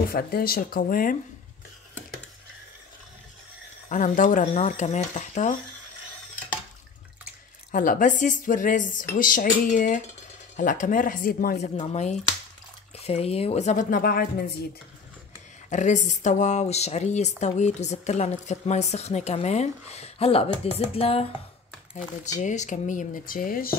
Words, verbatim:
شوف قديش القوام. انا مدوره النار كمان تحتها. هلا بس يستوي الرز والشعريه. هلا كمان رح زيد مي، زدنا مي كفايه، واذا بدنا بعد بنزيد. الرز استوى والشعريه استوت وزدت لها نتفه مي سخنه كمان. هلا بدي زد لها هيدا الدجاج، كميه من الدجاج.